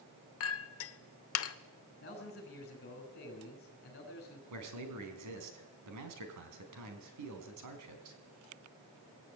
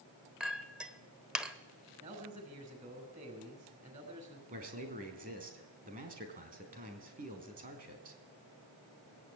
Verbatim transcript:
Thousands of years ago, Thales, and others who... Where slavery exists, the master class at times feels its hardships.